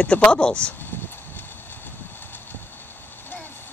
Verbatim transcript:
The bubbles.